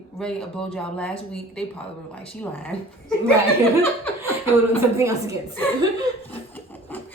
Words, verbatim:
ready a blowjob last week, they probably were like, she lying. Like, it would have been something else against it.